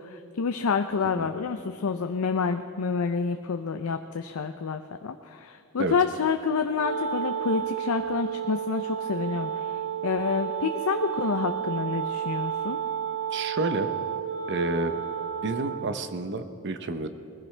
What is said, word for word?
gibi şarkılar var, biliyor musun? Son zaman Memel, Memel'in yapıldığı, yaptığı şarkılar falan. Bu Evet. tarz şarkıların artık böyle politik şarkıların çıkmasına çok seviniyorum. Ee, peki sen bu konu hakkında ne düşünüyorsun? Şöyle, e, bizim aslında ülkemizin